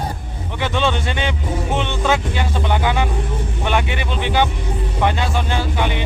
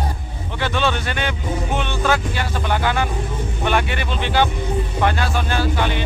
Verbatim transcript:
Oke dulu, di sini full truk yang sebelah kanan, sebelah kiri full pickup. Banyak soundnya kali ini.